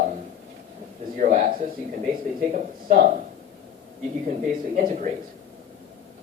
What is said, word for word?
um, the zero axis, you can basically take up the sum. You, you can basically integrate